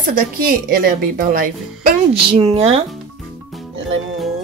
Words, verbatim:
Essa daqui, ela é a Baby Alive Pandinha. Ela é muito